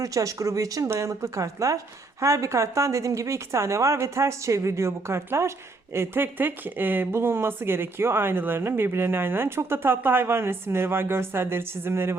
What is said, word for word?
üç yaş grubu için dayanıklı kartlar. Her bir karttan dediğim gibi iki tane var ve ters çevriliyor bu kartlar. E, tek tek e, bulunması gerekiyor aynılarının, birbirlerine aynaların. Çok da tatlı hayvan resimleri var, görselleri, çizimleri var.